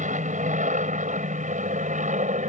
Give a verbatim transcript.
(no speech)